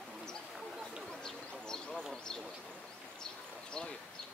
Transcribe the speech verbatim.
전화기